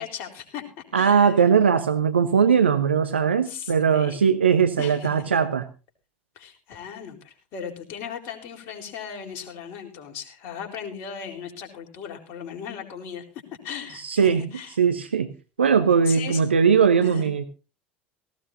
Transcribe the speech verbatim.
ketchup. Ah, tienes razón, me confundí el nombre, ¿vos sabés? Pero Sí. sí, es esa, la cachapa. Ah, no, pero, pero tú tienes bastante influencia de venezolano entonces. Has aprendido de nuestra cultura, por lo menos en la comida. Sí, sí, sí. Bueno, pues Sí, como sí. te digo, digamos, mi,